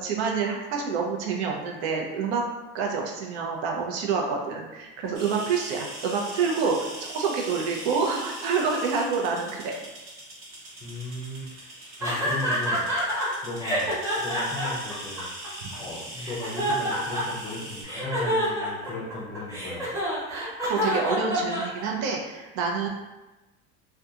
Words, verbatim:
집안일 사실 너무 재미없는데 음악까지 없으면 나 너무 지루하거든. 그래서 음악 필수야. 음악 틀고 청소기 돌리고 설거지하고 나는 그래. 음, 아, 그러면은 너가 너가 생각했거든. 어, 너가 요즘에 그랬던 그랬던 그랬던 거야. 그거 되게 어려운 질문이긴 한데 나는